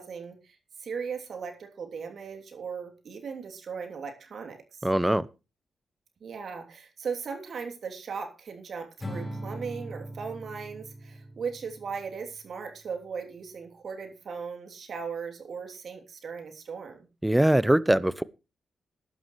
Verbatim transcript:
causing serious electrical damage or even destroying electronics. Oh no. Yeah, so sometimes the shock can jump through plumbing or phone lines, which is why it is smart to avoid using corded phones, showers, or sinks during a storm. Yeah, I'd heard that before.